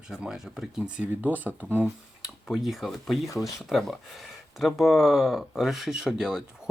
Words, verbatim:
Вже майже при кінці відоса, тому поїхали. Поїхали, що треба? Треба вирішити, що робити.